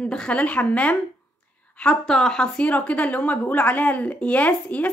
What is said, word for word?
مدخلاه الحمام، حاطه حصيره كده اللي هما بيقولوا عليها القياس قياس